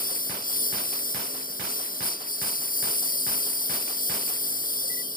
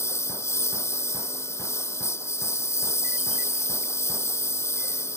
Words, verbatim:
(no speech)